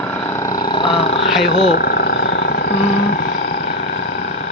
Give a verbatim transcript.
I hope. Mm,